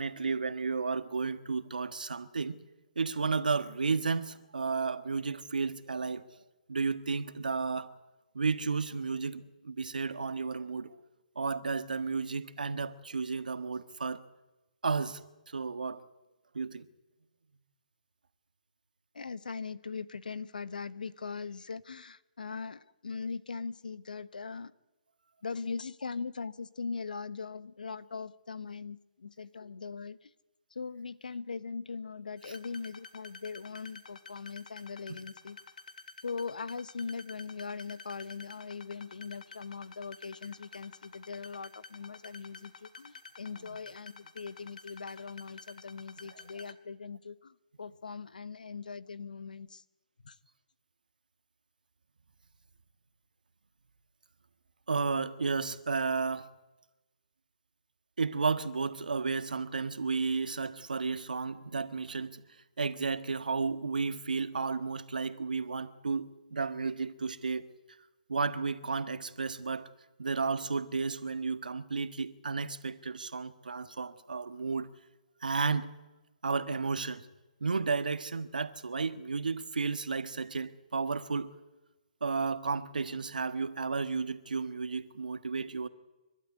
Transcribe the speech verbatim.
Definitely, when you are going to thought something, it's one of the reasons uh, music feels alive. Do you think the we choose music beside on your mood, or does the music end up choosing the mood for us? So, what do you think? Yes, I need to be pretend for that because uh, mm, we can see that uh, the music can be consisting a lot of lot of the mindset of the world. So we can pleasant to know that every music has their own performance and the legacy. So I have seen that when we are in the college or event in the some of the occasions, we can see that there are a lot of members are music to enjoy and creating with the background noise of the music. They are present to perform and enjoy their moments. Uh, yes, uh, it works both uh, ways. Sometimes we search for a song that mentions exactly how we feel, almost like we want to the music to stay what we can't express. But there are also days when you completely unexpected song transforms our mood and our emotions. New direction. That's why music feels like such a powerful uh, competitions. Have you ever used your music motivate you?